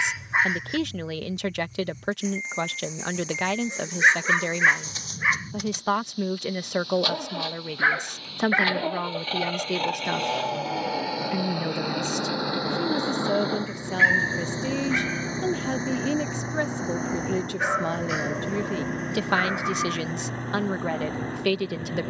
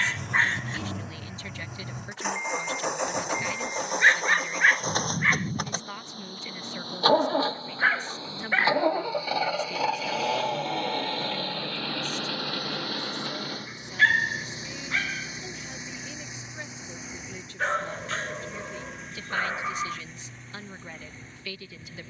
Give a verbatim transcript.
and occasionally interjected a pertinent question under the guidance of his secondary mind. But his thoughts moved in a circle of smaller radius. Something went wrong with the unstable stuff. And you know the rest. She was a servant of sound prestige and had the inexpressible privilege of smiling ultimately. Defined decisions, unregretted, faded into the